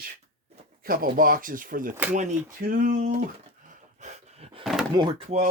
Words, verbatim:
couple boxes for the twenty-two, more twelve.